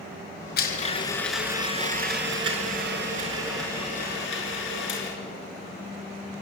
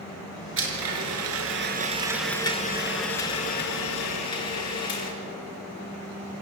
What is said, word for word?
(no speech)